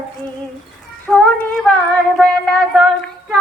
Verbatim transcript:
শনিবার বেলা দশটা